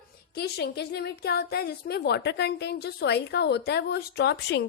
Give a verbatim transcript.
कि shrinkage limit क्या होता है, जिसमें वाटर कंटेंट जो सॉइल का होता है वो स्टॉप श्रिंक